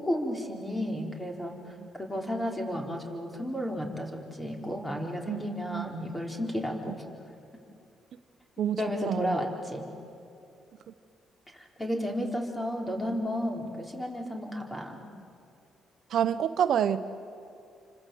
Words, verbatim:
꼬부무시니 그래서 그거 사가지고 와가지고 선물로 갖다 줬지. 꼭 아기가 생기면 이걸 신기라고. 너무 그러면서 좋다. 돌아왔지. 되게 재밌었어. 너도 한번 그 시간 내서 한번 가봐. 다음에 꼭 가봐야겠다.